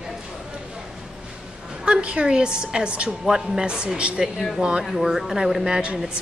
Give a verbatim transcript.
I'm curious as to what message that you want your, and I would imagine it's